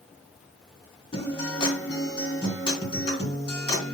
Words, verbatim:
(no speech)